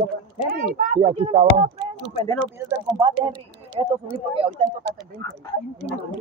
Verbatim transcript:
Henry, sí, aquí estábamos. Suspender los videos del combate, Henry. Esto subí porque ahorita esto está tendencia.